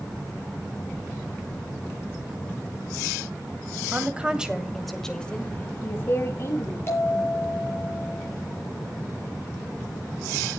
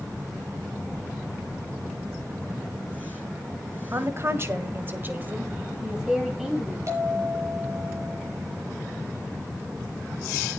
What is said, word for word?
On the contrary, answered Jason, he is very angry.